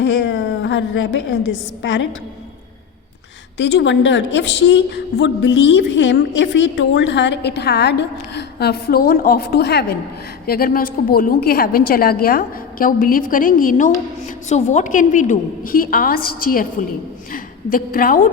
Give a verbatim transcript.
her rabbit, uh, this parrot. Teju wondered if she would believe him if he told her it had uh, flown off to heaven. अगर मैं उसको बोलूँ कि heaven चला गया, क्या वो believe करेंगी? No. So what can we do? He asked cheerfully. The crowd